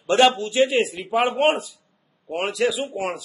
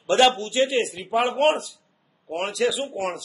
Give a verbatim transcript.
બધા પૂછે છે શ્રીપાળ કોણ છે, કોણ છે શું કોણ છે?